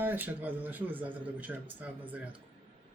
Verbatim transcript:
Ще два залишилось, завтра до кучаю поставив на зарядку.